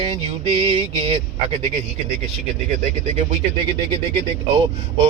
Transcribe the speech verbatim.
Can you dig it? I can dig it, he can dig it, she can dig it, they can dig it, we can dig it, dig it, dig it, dig it. Oh, well,